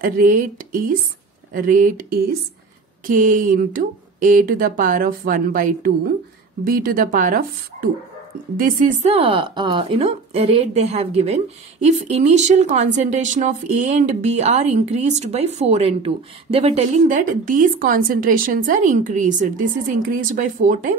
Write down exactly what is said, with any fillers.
rate is rate is k into a to the power of one by two, b to the power of two. This is the uh, you know rate they have given. If initial concentration of A and B are increased by four and two, they were telling that these concentrations are increased. This is increased by four times.